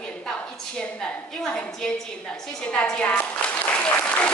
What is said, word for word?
点到一千人，因为很接近了。谢谢大家。